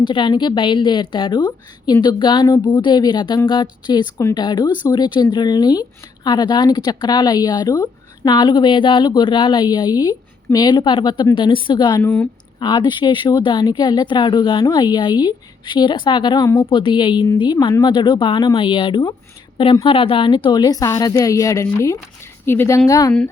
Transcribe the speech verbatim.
ించడానికి బయలుదేరుతారు. ఇందుకు గాను భూదేవి రథంగా చేసుకుంటాడు. సూర్యచంద్రుల్ని ఆ రథానికి చక్రాలు అయ్యారు. నాలుగు వేదాలు గుర్రాలు అయ్యాయి. మేలు పర్వతం ధనుస్సుగాను, ఆదిశేషువు దానికి అల్లెత్రాడుగాను అయ్యాయి. క్షీరసాగరం అమ్ము పొది అయింది. మన్మధుడు బాణం అయ్యాడు. బ్రహ్మరథాన్ని తోలే సారథి అయ్యాడండి. ఈ విధంగా